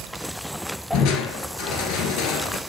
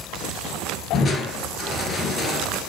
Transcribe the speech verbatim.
(no speech)